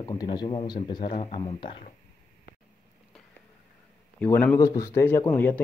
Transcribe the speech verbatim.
A continuación vamos a empezar a, a montarlo. Y bueno amigos, pues ustedes ya cuando ya tengan